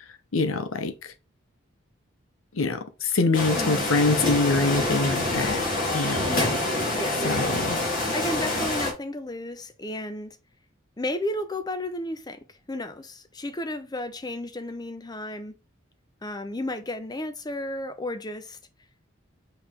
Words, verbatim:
you know, like, you know, send me into a frenzy or anything like that, you know? Yeah. So Again, definitely nothing to lose, and maybe it'll go better than you think. Who knows? She could have uh, changed in the meantime. Um, you might get an answer, or just